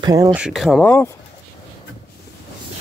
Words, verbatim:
Panel should come off.